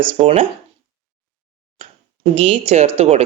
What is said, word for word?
Spoon ghee ചേർത്ത് കൊടുക്കുക.